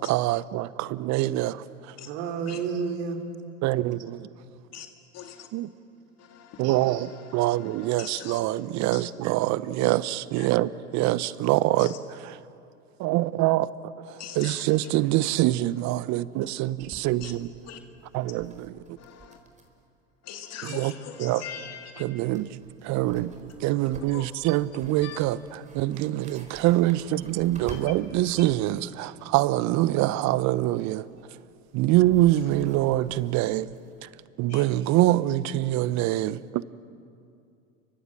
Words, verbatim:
God, my creator. Hallelujah. Thank you. Lord, Lord, yes, Lord, yes, Lord, yes, yes, yes, Lord. Oh, it's just a decision, Lord. It's just a decision. Hallelujah. Woke up, give me the courage, giving me the strength to wake up, and give me the courage to make the right decisions. Hallelujah, hallelujah. Use me, Lord, today. Bring glory to your name.